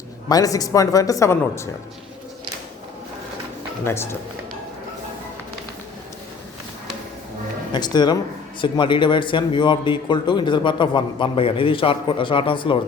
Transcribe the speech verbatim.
Minus six point five అంటే seven note చేయాలి. Next next theorem sigma D divides N mu of D equal to integer part of one one by ఎన్. ఇది short short ఆన్సర్లో